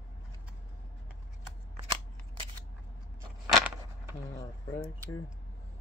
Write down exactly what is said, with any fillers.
Alright, right here.